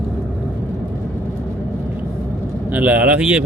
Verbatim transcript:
நல்ல அழகிய